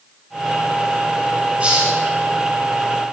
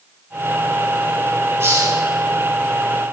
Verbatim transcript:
(no speech)